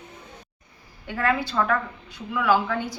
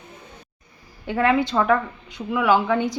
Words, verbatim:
এখানে আমি ছটা শুকনো লঙ্কা নিয়েছি,